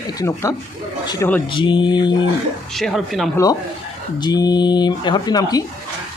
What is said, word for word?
একটি নুকতা, সেটি হলো জিম। সে হরফটির নাম হলো জিম। এ হরফটির নাম কি?